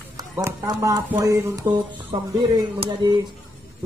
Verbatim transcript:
Bertambah poin untuk Sembiring menjadi